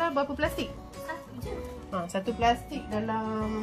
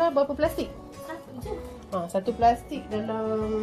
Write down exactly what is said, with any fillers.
Berapa plastik? Satu je. Ha, satu plastik dalam